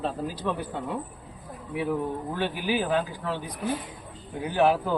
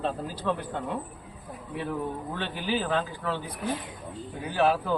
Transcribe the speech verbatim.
అతని నుంచి పంపిస్తాను. మీరు ఊళ్ళోకి వెళ్ళి రామకృష్ణ తీసుకుని మీరు వెళ్ళి వాళ్ళతో